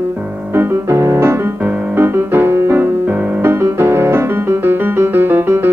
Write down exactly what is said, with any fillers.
(no speech)